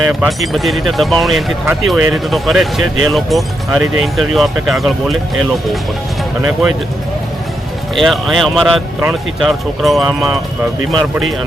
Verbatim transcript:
બાકી બધી રીતે દબાવણી એનાથી થતી હોય એ રીતે તો કરે જ છે જે લોકો આ રીતે ઇન્ટરવ્યૂ આપે કે આગળ બોલે એ લોકો ઉપર. અને કોઈ એ અહીંયા અમારા ત્રણથી ચાર છોકરાઓ આમાં બીમાર પડી